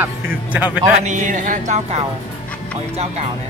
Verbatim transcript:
จำไม่ได้อันนี้นะฮะเจ้าเก่าเอาอีกเจ้าเก่านะ